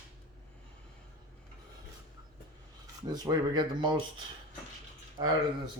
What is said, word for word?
This way we get the most out of this